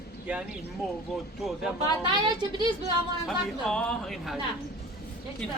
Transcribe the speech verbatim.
يعني مو فوتو ده ما طايش بريز بلا ما نزقنا اه هين هذا